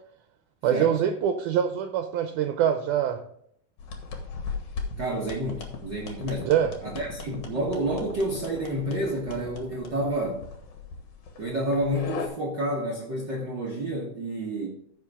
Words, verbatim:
Mas é. eu usei pouco. Você já usou ele bastante daí no caso? Já? Cara, usei muito. Usei muito mesmo. É. Até assim, logo, logo que eu saí da empresa, cara, eu, eu tava... Eu ainda tava muito focado nessa coisa de tecnologia e